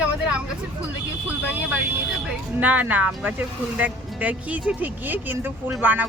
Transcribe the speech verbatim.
আমাদের আম গাছের ফুল দেখিয়ে ফুল বানিয়ে বাড়ি নিয়ে যাবে? না না, আম গাছের ফুল দেখিয়েছি ঠিকই, কিন্তু ফুল বানাবো